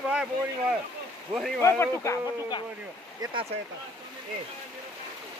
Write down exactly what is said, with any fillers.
भाइ बोरी भयो बोरी भयो पटुका पटुका यता छ यता ए